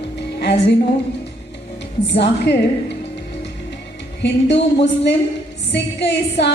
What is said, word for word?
As we know, Zakir, Hindu, Muslim, Sikh, Isai.